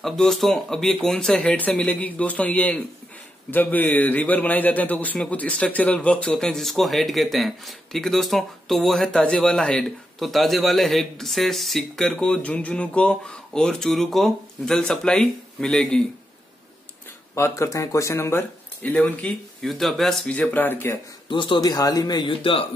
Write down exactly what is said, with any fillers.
अब दोस्तों अब ये कौन सा हेड से मिलेगी दोस्तों, ये जब रिवर बनाए जाते हैं तो उसमें कुछ स्ट्रक्चरल वर्क्स होते हैं जिसको हेड कहते हैं। ठीक है दोस्तों, तो वो है ताजे वाला हेड। तो ताजे वाले हेड से सीकर को, झुंझुनू को और चूरू को जल सप्लाई मिलेगी। बात करते हैं क्वेश्चन नंबर इलेवन की, युद्ध अभ्यास विजय प्रहार क्या है। दोस्तों अभी हाल ही में युद्ध